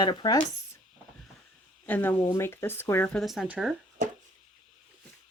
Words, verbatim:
letterpress, and then we'll make the square for the center.